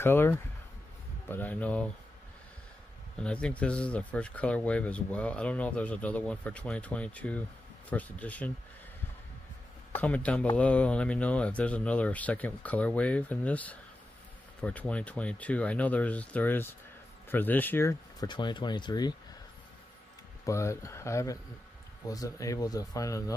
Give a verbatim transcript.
color, but I know, and I think this is the first color wave as well. I don't know if there's another one for twenty twenty-two first edition. Comment down below and let me know if there's another second color wave in this for twenty twenty-two. I know there's there is for this year for twenty twenty-three, but I haven't wasn't able to find another.